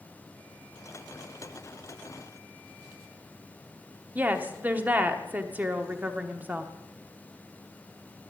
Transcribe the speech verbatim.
Yes, there's that, said Cyril, recovering himself.